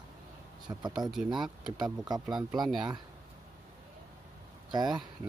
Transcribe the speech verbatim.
Siapa tahu jinak, kita buka pelan-pelan ya. Oke.